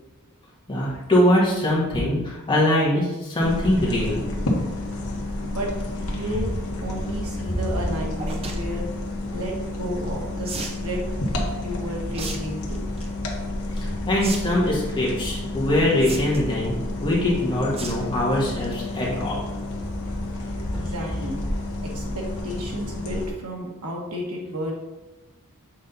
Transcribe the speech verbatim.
Yeah, towards something aligned, something real. But you only see the alignment where let go of the split you were clinging to. And some scripts were written then we did not know ourselves at all. Exactly. Expectations built from outdated worth